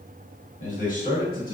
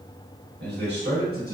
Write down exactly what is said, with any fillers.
As they started to